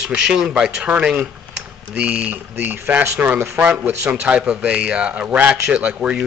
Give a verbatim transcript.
machine by turning the the fastener on the front with some type of a, uh, a ratchet like we're